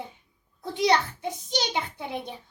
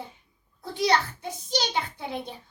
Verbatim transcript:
Kutuyu aktar, şey taktar edi.